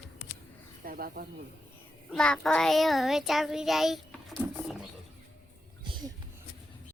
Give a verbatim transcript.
તાર બાપા નું બાપા એ હવે ચા પી જાય